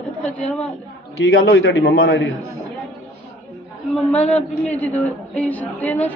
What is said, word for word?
ਕੀ ਗੱਲ ਹੋਈ ਤੁਹਾਡੀ ਮੰਮਾ ਨਾਲ? ਮੰਮਾ ਨਾਲ ਵੀ ਮੇਰੀ ਜਦੋਂ ਅਸੀਂ ਸੁੱਤੇ ਨਾ